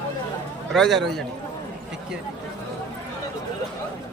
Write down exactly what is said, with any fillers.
ରହିଯା ରହିଯା ଟିକେ